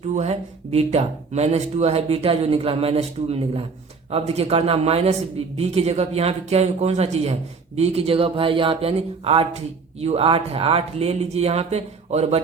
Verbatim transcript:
To है beta, minus two है beta जो निकला माइनस टू में निकला। अब देखिए करना माइनस बी की जगह पे यहाँ पे क्या कौन सा चीज़ है, बी की जगह पर है यहाँ पे यानी आठ, यू आठ है, आठ ले लीजिए यहाँ पे और